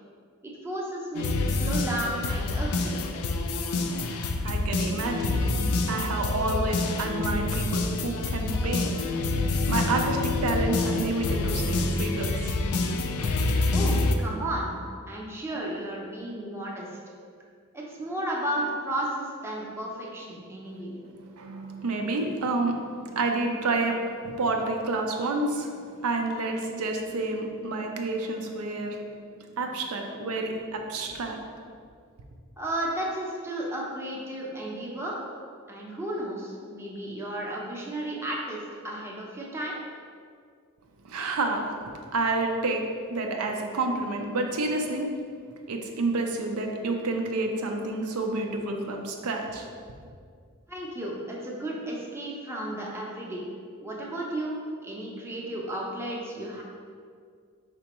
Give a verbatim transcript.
It forces me to slow down and appreciate. I can imagine. I have always admired people who can paint. My artistic talents are limited to stick figures. Oh, come on. I'm sure you're being modest. It's more about the process than the perfection, anyway. Maybe. Um, I did try a pottery class once, and let's just say my creations were abstract, very abstract. Uh, that's a still a creative endeavor, and who knows, maybe you're a visionary artist ahead of your time. Ha! I'll take that as a compliment. But seriously, it's impressive that you can create something so beautiful from scratch. Thank you. It's a good escape from the everyday. What about you? Any creative outlets you have?